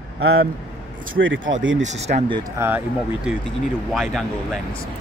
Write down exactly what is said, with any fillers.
Um, it's really part of the industry standard uh, in what we do that you need a wide angle lens.